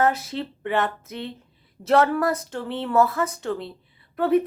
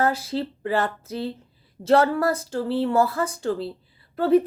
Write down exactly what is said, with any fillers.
শিবরাত্রি, জন্মাষ্টমী, মহাষ্টমী প্রভৃতি